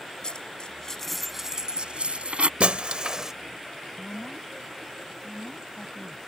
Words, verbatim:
Mana? Mana? Satu.